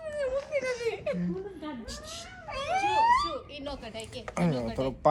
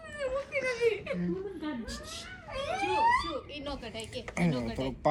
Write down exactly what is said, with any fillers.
શું શું ઈ નો કઢાય કે ઈ નો કઢાય